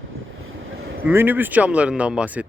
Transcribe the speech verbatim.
Minibüs camlarından bahsettik.